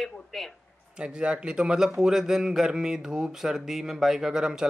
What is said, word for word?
होते हैं। Exactly exactly. तो मतलब पूरे दिन गर्मी धूप सर्दी में बाइक अगर हम चला